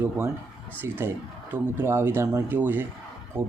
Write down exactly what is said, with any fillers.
Zero point six થાય. તો મિત્રો આ વિધાન પણ કેવું છે?